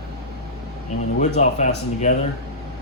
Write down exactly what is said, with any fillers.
And when the wood's all fastened together,